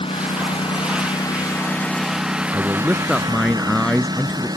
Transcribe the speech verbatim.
I will lift up mine eyes unto the